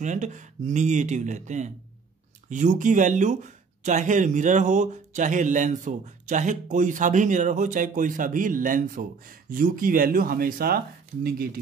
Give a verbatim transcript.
Student negative लेते हैं। You की वैल्यू चाहे मिरर हो चाहे लेंस हो, चाहे कोई सा भी मिरर हो चाहे कोई सा भी लेंस हो, यू की वैल्यू हमेशा निगेटिव